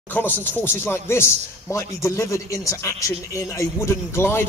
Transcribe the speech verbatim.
Reconnaissance forces like this might be delivered into action in a wooden glider.